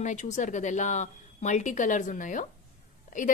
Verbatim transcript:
ఉన్నాయి చూసారు కదా ఎలా మల్టీ కలర్స్ ఉన్నాయో. ఇది